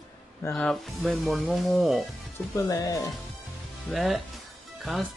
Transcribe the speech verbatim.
นะครับเวทมนต์โง่ๆซุปเปอร์แรร์และคาส